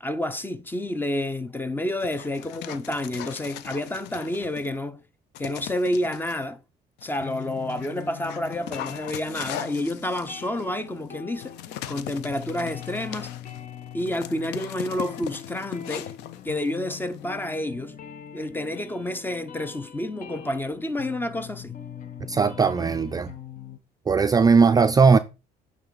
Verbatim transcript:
algo así, Chile, entre el medio de eso, y hay como montaña. Entonces había tanta nieve que no, que no se veía nada. O sea, lo- los aviones pasaban por arriba, pero no se veía nada. Y ellos estaban solos ahí, como quien dice, con temperaturas extremas. Y al final yo me imagino lo frustrante que debió de ser para ellos el tener que comerse entre sus mismos compañeros. ¿Te imaginas una cosa así? Exactamente. Por esa misma razón.